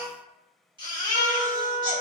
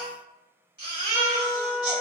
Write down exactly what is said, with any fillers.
(no speech)